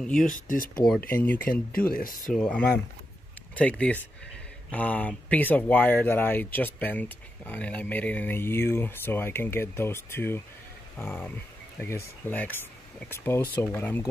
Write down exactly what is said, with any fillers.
use this board and you can do this. So I'm gonna take this uh, piece of wire that I just bent and then I made it in a U so I can get those two um, I guess legs exposed. So what I'm going